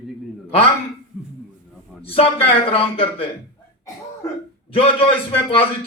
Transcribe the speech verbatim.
हम सबका एहतराम करते हैं। जो जो इसमें पॉजिटिव